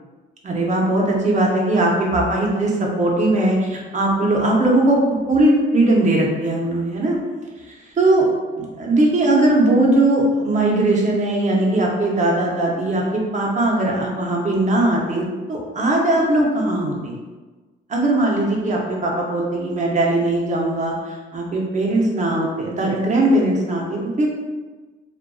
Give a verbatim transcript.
अरे वाह! बहुत अच्छी बात है कि आपके पापा इतने सपोर्टिव हैं, आप लो आप लोगों को पूरी फ्रीडम दे रखी है उन्होंने, है ना? तो देखिए अगर वो जो माइग्रेशन है यानी कि आपके दादा-दादी, आपके पापा अगर अ, वहाँ पे ना आते, तो आज आप लोग कहाँ होते? अगर मान लीजिए कि आपके पापा बोलते कि मैं दिल्ली नहीं जाऊँगा, आपके पेरेंट्स ना होते द ग्रैंड पेरेंट्स ना आते, तो फिर